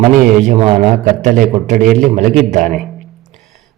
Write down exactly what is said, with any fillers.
ಮನೆಯ ಯಜಮಾನ ಕತ್ತಲೆ ಕೊಠಡಿಯಲ್ಲಿ ಮಲಗಿದ್ದಾನೆ.